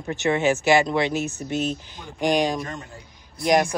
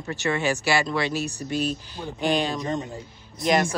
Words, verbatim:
Temperature has gotten where it needs to be, and yeah, so